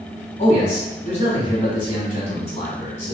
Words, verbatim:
Oh yes, there's nothing hidden about this young gentleman's library, so